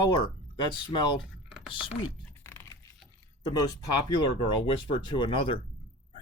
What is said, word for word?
color that smelled sweet. The most popular girl whispered to another, "Are